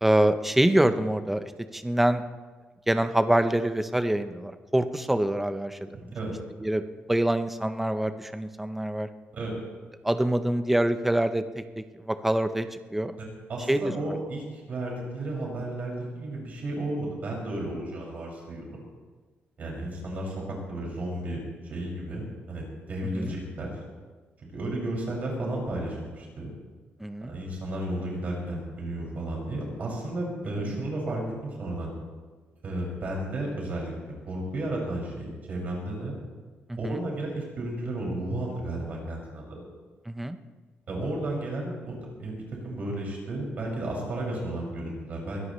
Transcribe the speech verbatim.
Eee, şeyi gördüm orada, işte, Çin'den gelen haberleri vs. yayınlıyorlar. Korku salıyorlar abi her şeyden önce. Evet. İşte, yere bayılan insanlar var, düşen insanlar var. Evet. Adım adım diğer ülkelerde tek tek vakalar ortaya çıkıyor. E, Şey aslında diyorsun o artık ilk verdikleri haberlerdeki gibi bir şey olmadı. Ben de öyle olacağını varsayıyordum. Yani insanlar sokakta böyle zombi şeyi gibi, hani, Hı hı. devrilecekler. Çünkü öyle görseller falan paylaşılmıştı. Hı hı. Hani, insanlar yolda giderken ölüyor falan diye. Aslında, Hı eee, hı. şunu da fark ettim sonradan. Eee, bende özellikle korku yaratan şey, çevremde de Hı hı. oradan gelen ilk görüntüler oldu. Wuhan'dı galiba kentin adı. Hı hı. Eee, oradan gelen o ta eee, birtakım böyle, işte, belki de asparagas olan görüntüler, belki